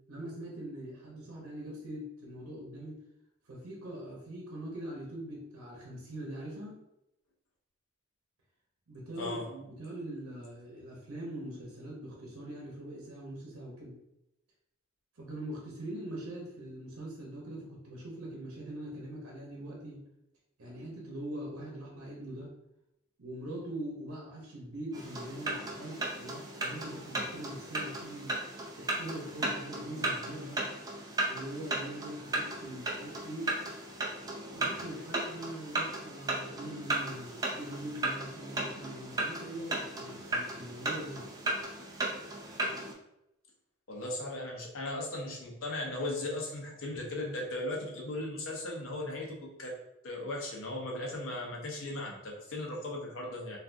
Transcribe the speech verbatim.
لما سمعت ان حد صاحبي يعني جاب سيره الموضوع قدامي، ففي ق... في قناه كده على اليوتيوب بتاع الخمسينه دي، عارفها؟ بتعرض اه. بتعرض ال- الافلام والمسلسلات باختصار، يعني في ربع ساعه ونص ساعه وكده. فكانوا مختصرين المشاهد في المسلسل ده وكده، فكنت بشوف لك المشاهد اللي انا اكلمك عليها دي دلوقتي. يعني حته اللي هو واحد راح باع ابنه ده ومراته وباع عفش البيت، وكان بينام على الارض، وراح بنته راحت مبهدله نفسيا عشان تحكي له الحوار وكده ويظهر دورها، وهو قال لها انت جبت مش عارف ايه. في اخر الحلقه راح ابنه ابنه موت يعني بسبب الموضوع ده. انت ايه رايك في في في الموضوع ده؟ والله صعب، انا مش انا اصلا مش مقتنع ان هو ازاي اصلا فيلم زي كده. انت انت دلوقتي بتقول المسلسل ان هو نهايته كانت وحشه، ان هو ما في الاخر ما, ما كانش ليه معنى. طب فين الرقابه في الحوار ده يعني؟